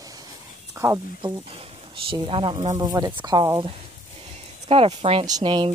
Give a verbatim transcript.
It's called, shoot, I don't remember what it's called. It's got a French name.